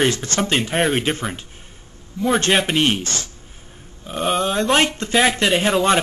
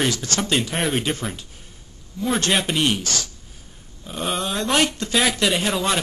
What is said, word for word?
but something entirely different, more Japanese. Uh, I liked the fact that it had a lot of